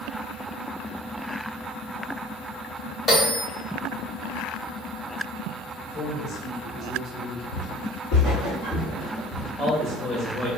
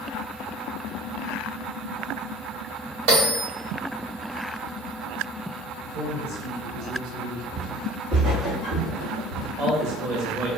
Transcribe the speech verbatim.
All this noise avoid